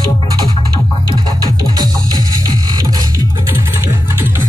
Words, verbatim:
(no speech)